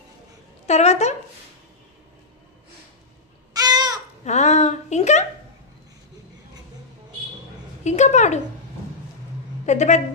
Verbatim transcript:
తర్వాత ఇంకా ఇంకా పాడు, పెద్ద పెద్ద